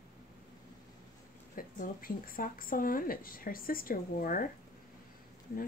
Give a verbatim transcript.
Put little pink socks on that her sister wore.